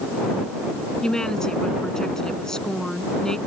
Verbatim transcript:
Humanity would have rejected it with scorn. Nate